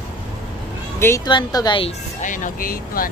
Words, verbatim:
Gate one to guys. Ayun o, gate one.